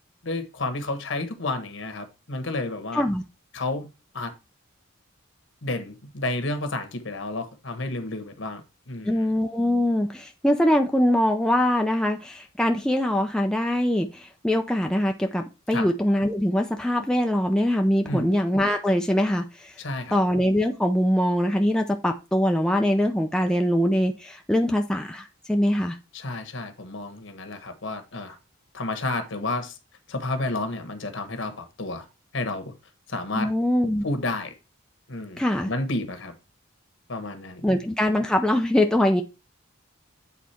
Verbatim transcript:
ด้วยความที่เขาใช้ทุกวัน อย่างเงี้ยครับ มันก็เลยแบบว่า ค่ะ เขาอาจ เด่นในเรื่องภาษาอังกฤษไปแล้ว แล้วทำให้ลืม ๆ ไปบ้าง อือืม ม งั้นแสดงคุณมองว่านะคะ การที่เราอะค่ะได้มีโอกาสนะคะ เกี่ยวกับไปอยครู่ับ ตรงนั้น หมายถึงว่า สภาพแวดล้อมเนี่ยค่ะ มีผลอืม อย่างมากเลยใช่ไหมคะ? ตใช่คร่ัอบ ในเรื่องของมุมมองนะคะ ที่เราจะปรับตัว หรือว่าในเรื่องของการเรียนรู้ในเรื่องภาษา ใช่ไหมคะ? ใช่ ๆ ผมมองอย่างงั้นแหละครับว่า เอ่อ ธรรมชาติ หรือว่า ส สภาพแวดล้อมเนี่ย มันจะทำให้เราปรับตัว ให้เราสาอมืารถพูม ดได้ อืม ค่เหมือนบ้าะ นบีบอะครับ ประมาณนั้น เหมือนเป็นการบังคับ เราไปในตัว อย่างงี้